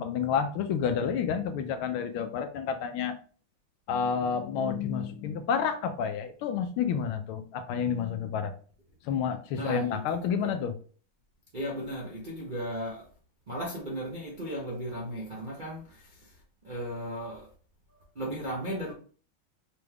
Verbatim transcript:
Penting lah. Terus juga ada lagi kan kebijakan dari Jawa Barat yang katanya uh, mau dimasukin ke barak apa ya? Itu maksudnya gimana tuh? Apa yang dimasukin ke barak? Semua siswa nah, yang nakal itu gimana tuh? Iya benar, itu juga malah sebenarnya itu yang lebih ramai karena kan uh, lebih ramai dan